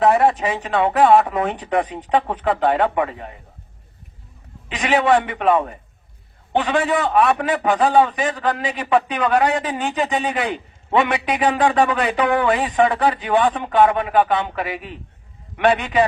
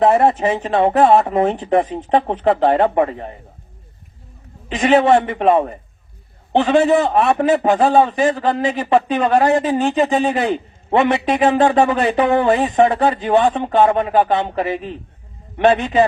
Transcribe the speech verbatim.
दायरा छह इंच ना होकर आठ नौ इंच दस इंच तक उसका दायरा बढ़ जाएगा, इसलिए वो एमबी प्लाव है। उसमें जो आपने फसल अवशेष गन्ने की पत्ती वगैरह यदि नीचे चली गई, वो मिट्टी के अंदर दब गई, तो वो वहीं सड़कर जीवाश्म कार्बन का काम करेगी। मैं भी कह